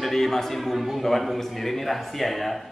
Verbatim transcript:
Jadi masukin bumbu, nggak buat bumbu sendiri, ini rahasia ya.